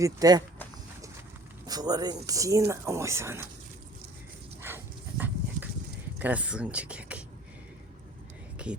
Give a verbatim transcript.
Цвіте Флорентина. Ось вона. Красунчик який. Який